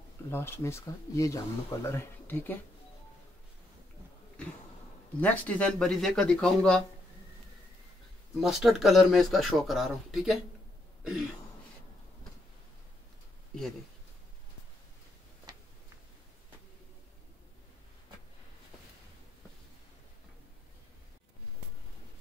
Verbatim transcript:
Last में इसका ये जामुन कलर है, ठीक है। नेक्स्ट डिजाइन बरीजे का दिखाऊंगा, मस्टर्ड कलर में इसका शो करा रहा हूं, ठीक है। ये देखिए,